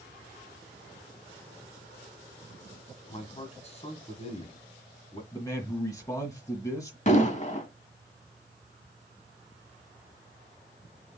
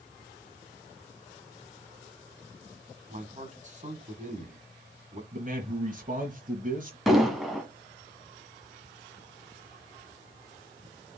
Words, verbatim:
My heart has sunk within me. What the man who responds to this